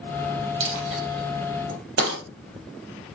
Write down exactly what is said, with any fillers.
(no speech)